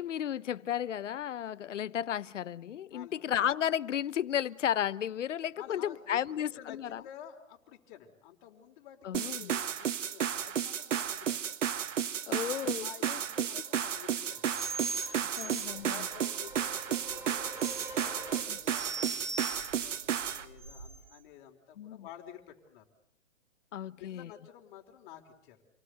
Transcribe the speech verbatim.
మీరు చెప్పారు గదా! లెటర్ రాసారని. అవును. ఇంటికి రాంగానే గ్రీన్ సిగ్నల్ ఇచ్చారా అండి మీరు? లేక ఆ! కొంచెం నాకు టైమ్ గ్రీన్ సిగ్నల్ తీసుకున్నారా? నచ్చిందో అప్పుడు ఇచ్చానండి. అంతకు ముందు వాటికి ఓహ్! అసలు అది మాత్రం నచ్చలేదండి. ఓహ్! ఆ ఏజ్‌లో మాత్రం నాకు నచ్చలేదండి. ఆహాహా! లేకపోతే హ్మ్. లేదా అన్ అనేదంతా కూడా వాళ్ళ దగ్గర పెట్టుకున్నారు. ఓకే. పిల్ల నచ్చడం మాత్రం నాకిచ్చారు.